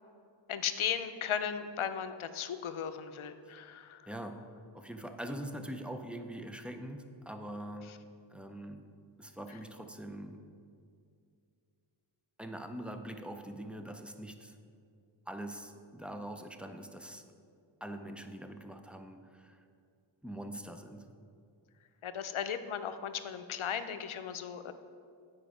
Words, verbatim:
entstehen können, weil man dazugehören will. Ja, auf jeden Fall. Also, es ist natürlich auch irgendwie erschreckend, aber, ähm, es war für mich trotzdem ein anderer Blick auf die Dinge, dass es nicht alles daraus entstanden ist, dass alle Menschen, die da mitgemacht haben, Monster sind. Ja, das erlebt man auch manchmal im Kleinen, denke ich, wenn man so, äh